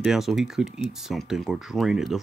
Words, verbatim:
down so he could eat something or drain it the